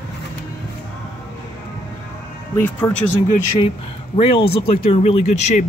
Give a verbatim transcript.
Leaf perch is in good shape. Rails look like they're in really good shape.